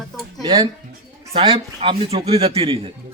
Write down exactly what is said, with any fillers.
બેન સાહેબ આપની છોકરી જતી રહી છે.